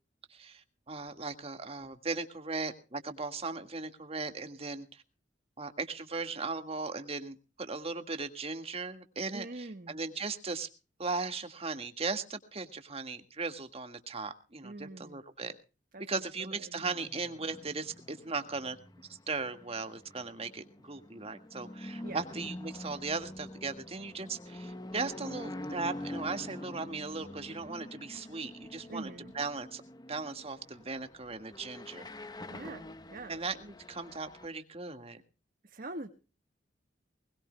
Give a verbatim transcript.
uh, like a, a vinaigrette, like a balsamic vinaigrette, and then uh, extra virgin olive oil, and then put a little bit of ginger in it, and Mm. then just a splash of honey, just a pinch of honey drizzled on the top, you know, just a Mm. little bit. That Because sounds if you mix the good. honey in with it, it's it's not gonna stir well. It's gonna make it goopy like. So Yeah. after you mix all the other stuff together, then you just just a little dab, and when I say little, I mean a little, because you don't want it to be sweet. You just want it to Mhm. balance balance off the vinegar and the ginger. Yeah, yeah. And that usually comes out pretty good. It sounds